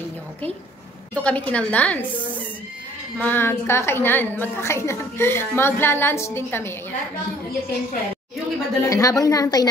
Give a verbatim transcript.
inyo, okay? Ito kami kinalunch. Magkakainan. Magkakainan. Magla-lunch din kami. Ayan. And habang inaantay na